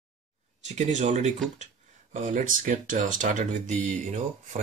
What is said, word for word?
Chicken is already cooked. Uh, let's get uh, started with the you know fry.